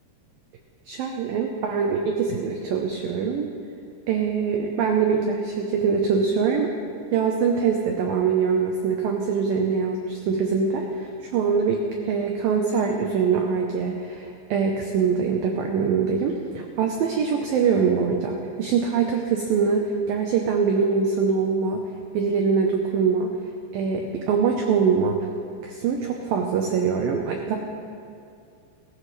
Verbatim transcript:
Şöyle, ben iki senedir çalışıyorum. Eee, ben de bir ilaç şirketinde çalışıyorum. Yazdığım tezle devam ediyorum aslında. Kanser üzerine yazmıştım tezimi de. Şu anda bir eee, kanser üzerine Ar-Ge eee, kısmındayım, departmanındayım. Aslında şeyi çok seviyorum bu arada. İşin title kısmını, gerçekten bilim insanı olma, birilerine dokunma, eee, bir amaç olma kısmını çok fazla seviyorum. Hatta